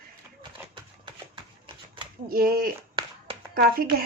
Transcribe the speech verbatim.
ये काफ़ी